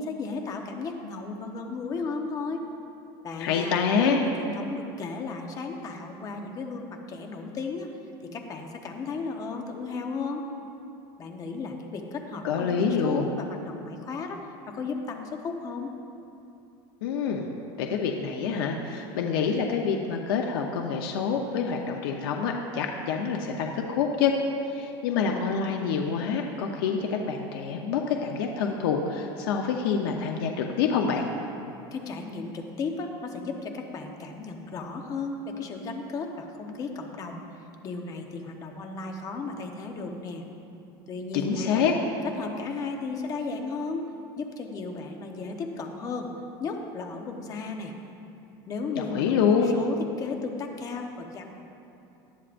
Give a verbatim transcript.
sẽ dễ tạo cảm giác ngầu và gần gũi hơn thôi. Bạn Hay nào ta. nghe về truyền thống được kể lại sáng tạo qua những cái gương mặt trẻ nổi tiếng á, thì các bạn sẽ cảm thấy là ờ, tự hào hơn. Bạn nghĩ là cái việc kết hợp Có lý ẩn số và luôn. hoạt động ngoại khóa đó, nó có giúp tăng sức hút không? Ừm, về cái việc này á hả, mình nghĩ là cái việc mà kết hợp công nghệ số với hoạt động truyền thống á, chắc chắn là sẽ tăng sức hút chứ. Nhưng mà làm online nhiều quá có khiến cho các bạn trẻ mất cái cảm giác thân thuộc so với khi mà tham gia trực tiếp không bạn? Cái trải nghiệm trực tiếp á, nó sẽ giúp cho các bạn cảm nhận rõ hơn về cái sự gắn kết và không khí cộng đồng. Điều này thì hoạt động online khó mà thay thế được nè. Tuy nhiên Chính nha, xác. kết hợp cả hai thì sẽ đa dạng hơn, giúp cho nhiều bạn là dễ tiếp cận hơn, nhất là ở vùng xa nè. Nếu Đồng như ý mà luôn. số thiết kế tương tác cao và gắn